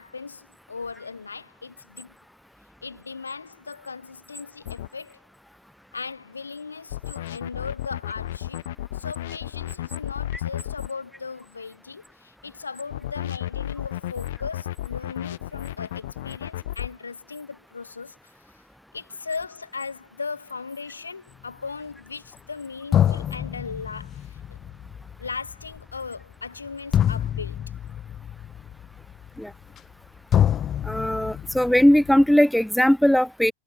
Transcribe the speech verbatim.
happens overnight. It's de- it demands the consistency, effort, and willingness to endure the hardship. So patience is not just about the waiting; it's about the maintaining the focus, learning from the experience, and trusting the process. It serves as the foundation upon which the meaningful and a la- lasting uh, achievements are built. Yeah. Uh, so when we come to like example of